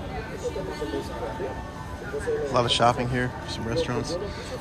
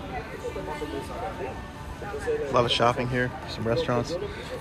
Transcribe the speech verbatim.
A lot of shopping here, some restaurants.